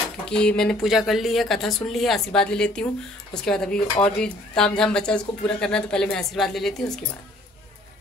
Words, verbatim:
क्योंकि मैंने पूजा कर ली है, कथा सुन ली है, आशीर्वाद ले लेती हूँ। उसके बाद अभी और भी ताम झाम बचा उसको पूरा करना है, तो पहले मैं आशीर्वाद ले लेती हूँ उसके बाद।